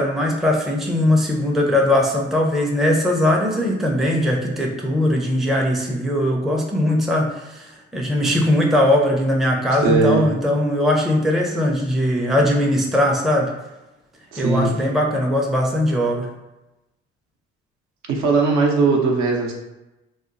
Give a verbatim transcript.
mais para frente em uma segunda graduação, talvez nessas áreas aí também, de arquitetura, de engenharia civil, eu gosto muito, sabe? Eu já mexi com muita obra aqui na minha casa, então, então eu achei interessante de administrar, sabe? Sim. Eu acho bem bacana, eu gosto bastante de obra. E falando mais do, do Vesas,